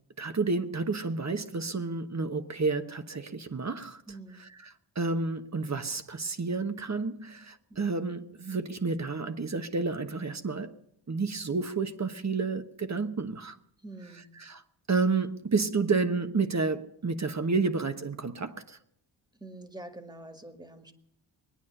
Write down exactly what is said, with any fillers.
Da du den da du schon weißt, was so 'n 'ne Au-pair tatsächlich macht, Mhm. ähm, und was passieren kann, ähm, würde ich mir da an dieser Stelle einfach erst mal nicht so furchtbar viele Gedanken machen. Mhm. Ähm, bist du denn mit der mit der Familie bereits in Kontakt? Hm, ja, genau, also wir haben sch